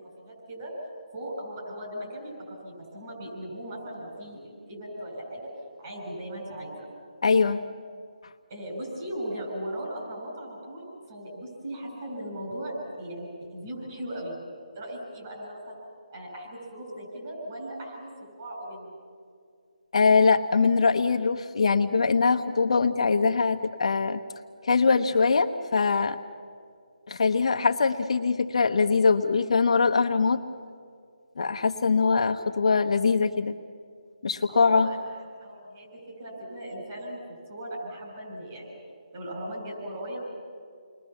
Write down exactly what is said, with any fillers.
كافيهات كده فوق، هو هو ده مكان بيبقى كافيه بس هما بيقلبوه مثلا لو في ايفنت ولا حاجه عادي زي ما انت عايزه. ايوه. آه، بصي وج- وراه الاهرامات على طول. فبصي حاسه ان الموضوع يعني الفيو كان حلو قوي. رايك ايه بقى ان انا مثلا آه، احجز في روف زي كده ولا احجز في قاعه اوبن؟ آه لا، من رأيي الروف، يعني بما انها خطوبة وانت عايزاها تبقى كاجوال شوية، فخليها. حاسة الكافيه دي فكرة لذيذة، وبتقولي كمان ورا الأهرامات، حاسة ان هو خطوبة لذيذة كده، مش في اه قاعة. انا اه ما هي دي الفكره، الفكره ان فعلا في الصور انا حابه ان يعني لو الاهرامات جت ورايا